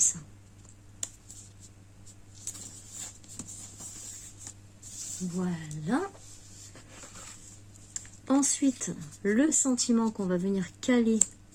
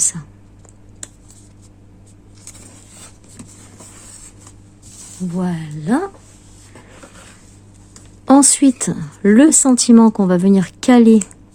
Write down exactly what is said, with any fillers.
Voilà. Ensuite, le sentiment qu'on va venir caler